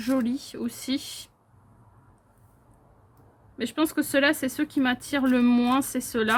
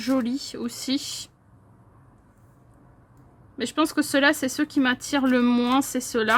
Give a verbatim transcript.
jolis aussi. Mais je pense que ceux-là, c'est ceux qui m'attirent le moins, c'est ceux-là.